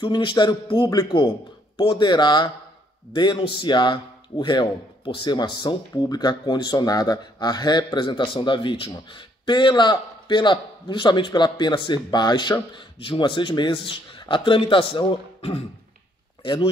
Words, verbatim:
que o Ministério Público poderá denunciar o réu por ser uma ação pública condicionada à representação da vítima. Pela, pela, justamente pela pena ser baixa, de um a seis meses, a tramitação é no